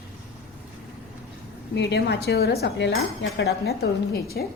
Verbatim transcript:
Medium आचेवरच आपल्याला या कडाकण्या तळून घ्यायचे।